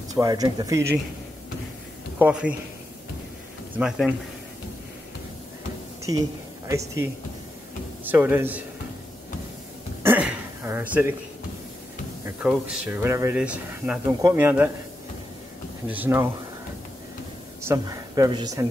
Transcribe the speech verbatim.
That's why I drink the Fiji. Coffee is my thing. Tea, iced tea, sodas are acidic, or Cokes, or whatever it is. Not, don't quote me on that. Just know some beverages tend